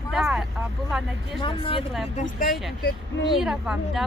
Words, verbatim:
Да, была надежда, светлое будущее. Мира вам, да.